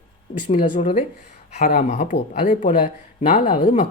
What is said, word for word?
பிஸ்மில்லா சொல்கிறது ஹராமாக போகும். அதே போல் நாலாவது மக்